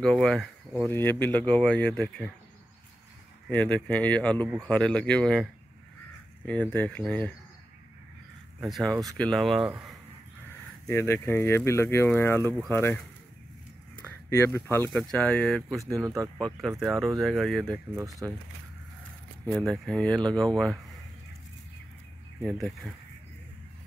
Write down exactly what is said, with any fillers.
लगा हुआ है और ये भी लगा हुआ है। ये देखें ये देखें ये आलू बुखारे लगे हुए हैं, ये देख लें ये। अच्छा उसके अलावा ये देखें ये भी लगे हुए हैं आलू बुखारे। ये भी फल कच्चा है, ये कुछ दिनों तक पक कर तैयार हो जाएगा। ये देखें दोस्तों ये देखें ये लगा हुआ है, ये देखें।